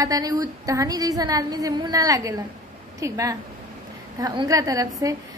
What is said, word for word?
तनी उ तहानी जैसन आदमी से मुंह ना लागेलन, ठीक बा। उनका तरफ से